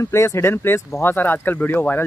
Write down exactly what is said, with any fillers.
place, hidden place, बहुत सारा आजकल वीडियो वायरल